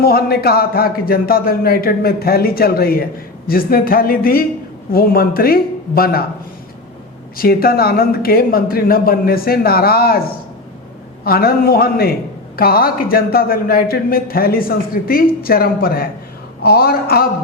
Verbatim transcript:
मोहन ने कहा था कि जनता दल यूनाइटेड में थैली चल रही है, जिसने थैली दी वो मंत्री बना। चेतन आनंद के मंत्री न बनने से नाराज आनंद मोहन ने कहा कि जनता दल यूनाइटेड में थैली संस्कृति चरम पर है और अब